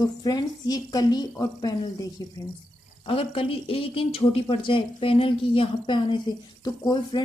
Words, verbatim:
तो फ्रेंड्स ये कली और पैनल देखिए फ्रेंड्स, अगर कली एक इंच छोटी पड़ जाए पैनल की यहाँ पे आने से तो कोई फ्रेंड